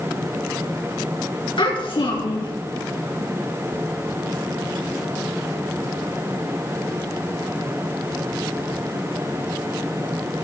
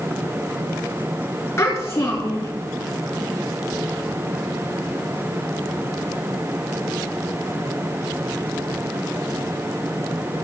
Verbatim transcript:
Action.